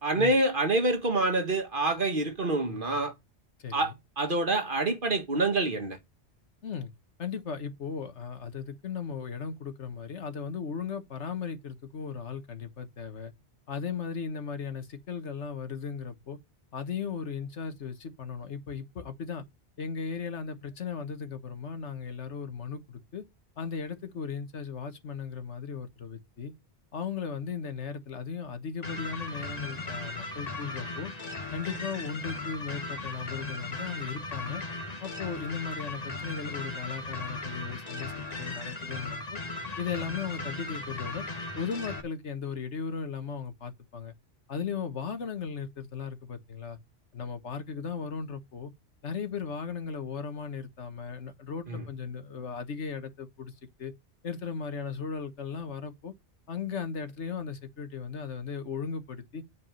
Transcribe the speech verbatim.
அனை ம். அனைவருக்குமானது ஆக இருக்கணும்னா, அ சரி. அதோட அடிப்படை குணங்கள் என்ன? ம். கண்டிப்பா. இப்போ அ அது அதுக்குன்னு நம்ம இடம் குடுக்குற மாரி, அத வந்து ஒழுங்கா பராமரிக்கிறதுக்கும் ஒரு ஆள் கண்டிப்பா தேவ. அதே மாதிரி இந்த மாரியான சிக்கல்கள்லாம் வருதுங்கிறப்போ, அதையும் ஒரு இன்சார்ஜ் வச்சு பண்ணணும். இப்ப இப்ப அப்படிதான். எங்க ஏரியால அந்த பிரச்சனை வந்ததுக்கு அப்புறமா, நாங்க எல்லாரும் ஒரு மனு குடுத்து, அந்த இடத்துக்கு ஒரு இன்சார்ஜ் வாட்ச்மேன்ங்கிற மாதிரி ஒருத்தர வச்சு, அவங்கள வந்து இந்த நேரத்தில அதையும் அதிகப்படியான நேரங்கள் அ மக்கள் கூடுறப்போ, கண்டிப்பா ஒன்றுக்கு மேற்பட்ட நபர்கள் வந்து அங்க இருப்பாங்க. அப்போ இந்த மாரியான பிரச்சனைகள் ஒரு கலாட்டா நடக்குது, ஒரு சண்டை சச்சரவு நடக்குதுங்கிறப்போ, இத எல்லாமே அவங்க தட்டி கேட்கிறதோட, பொதுமக்களுக்கு எந்த ஒரு இடையூறும் இல்லாம அவங்க பார்த்துப்பாங்க. அதுலயும் வாகனங்கள் நிறுத்துறதெல்லாம் இருக்கு பார்த்தீங்களா? நம்ம பார்க்குக்கு தான் வரோன்றப்போ, நெறைய பேர் வாகனங்கள ஓரமா நிறுத்தாம, ந ரோட்ல ம். கொஞ்சம் ந அதிக இடத்த புடிச்சுக்கிட்டு நிறுத்துற மாரியான சூழல்கள்லாம் வரப்போ, அங்க அந்த இடத்துலயும் அந்த செக்யூரிட்டி வந்து அத வந்து ஒழுங்குபடுத்தி